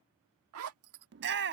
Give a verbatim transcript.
Ah!